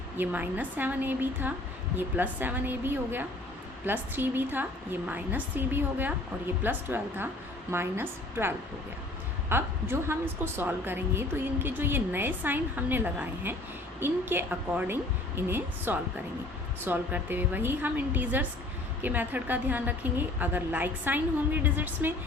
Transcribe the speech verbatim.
ये minus seven A B था, ये प्लस सेवन ए बी हो गया, प्लस थ्री बी था, ये माइनस थ्री बी हो गया, और ये प्लस ट्वेल्व था, माइनस ट्वेल्व हो गया। अब जो हम इसको सॉल्व करेंगे तो इनके जो ये नए साइन हमने लगाए हैं इनके अकॉर्डिंग इन्हें सॉल्व करेंगे। सॉल्व करते हुए वही हम इंटीजर्स के मेथड का ध्यान रखेंगे। अगर लाइक साइन होंगे डिजिट्स में